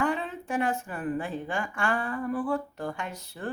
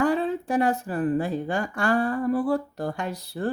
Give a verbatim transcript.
나를 떠나서는 너희가 아무것도 할 수